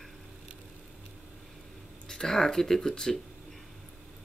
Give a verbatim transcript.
다開けて口。